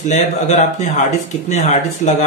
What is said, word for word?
slab अगर आपने hard disk कितने हार्ड डिस्क लगा